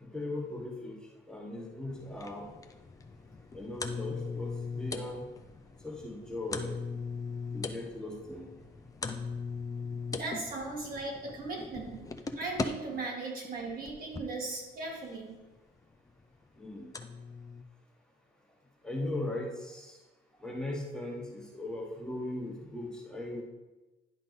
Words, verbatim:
Incredible prolific, and his books are enormous, but they are such a joy to get lost in. That sounds like a commitment. I need to manage my reading list carefully. Mm. I know, right? My nightstand is overflowing with books I